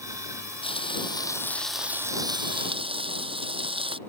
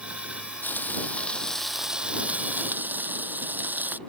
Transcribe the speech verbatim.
(no speech)